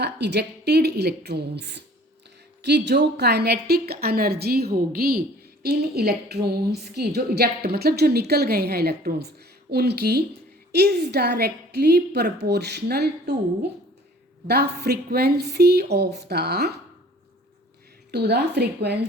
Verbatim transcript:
ejected electrons, कि जो kinetic energy होगी इन इलेक्ट्रॉन्स की, जो इजेक्ट मतलब जो निकल गए हैं इलेक्ट्रॉन्स उनकी, is directly proportional to the frequency of the two the frequency